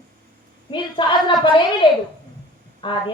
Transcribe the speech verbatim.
మీరు చాల్సిన పనేమీ లేదు. ఆ